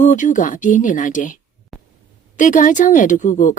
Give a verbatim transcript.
ဟိုပြူကအပြေးနှင်လိုက်တယ်။တေကိုင်းချောင်းငယ်တစ်ခုကို